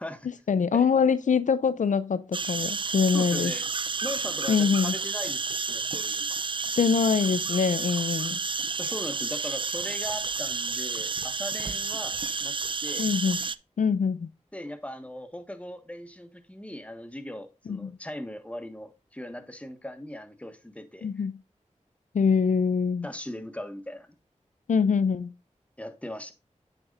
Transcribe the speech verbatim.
確かに、あんまり聞いたことなかったかもしれそうですよね。ないです。ノイさんとかうんうされん。てないですよね、そういうの。してないですね。うんそうなんですよ。だからそれがあったんで、朝練はなくうん。て、うんうん。うんうんで、やっぱあの、放課後練習の時に、あの、授業、その、うん。チャイム終わりの授業になった瞬間に、あの、教室出て、うんうんへえ。ダッシュで向かうみたいな、うんうんうん。やってました。